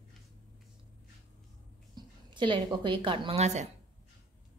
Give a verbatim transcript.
ꯁꯤ ꯂꯩꯔꯦꯀꯣ ꯑꯩꯈꯣꯏꯒꯤ ꯀꯥꯔꯠ ꯃꯉꯥꯁꯦ